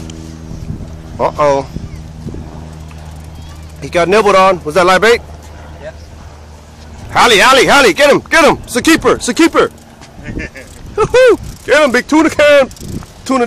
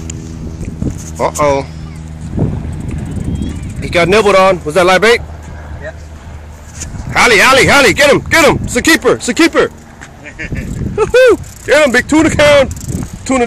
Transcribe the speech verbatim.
Uh-oh. He got nibbled on. Was that live bait? Yeah. Hallie, Hallie, Hallie, get him, get him. It's a keeper, it's a keeper. Get him, big tuna count.